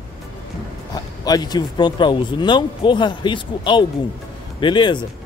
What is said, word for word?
aditivo pronto para uso. Não corra risco algum, beleza?